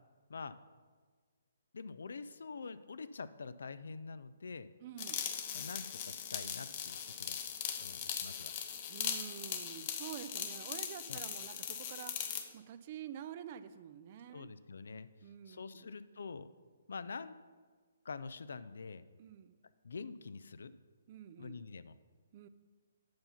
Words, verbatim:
まあ、でも折れそう、折れちゃったら大変なので、うん。なんとかしたいなっていうことだと思います、まずは。うーん、そうですよね。折れちゃったらもうなんかそこからもう立ち直れないですもんね。そうですよね。うそうすん。ると、まあ、なんかの手段で、うん。元気にする、うんう無理ん。にでも。うん。